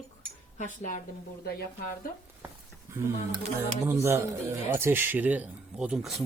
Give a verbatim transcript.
haşlardım burada, yapardım. Hmm. Bunun da diye. Ateş yeri, odun kısmı